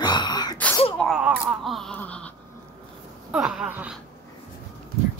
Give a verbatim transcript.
啊！啊！啊！